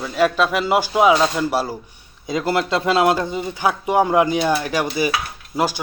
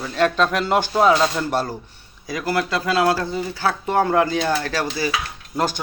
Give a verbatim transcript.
একটা ফ্যান নষ্ট আর একটা ফ্যান ভালো, এরকম একটা ফ্যান আমাদের কাছে যদি থাকতো আমরা নিয়ে এটা নষ্ট